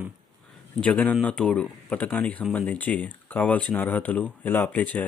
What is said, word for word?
జగనన్న తోడు పథకానికి సంబంధించి కావాల్సిన అర్హతలు ఎలా అప్లై చేయాలి,